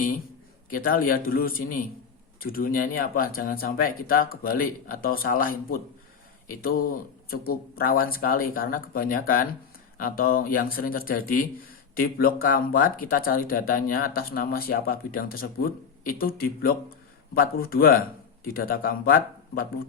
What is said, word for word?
Kita lihat dulu sini, judulnya ini apa, jangan sampai kita kebalik atau salah input. Itu cukup rawan sekali karena kebanyakan atau yang sering terjadi di blok K empat kita cari datanya atas nama siapa bidang tersebut, itu di blok empat puluh dua, di data K empat empat puluh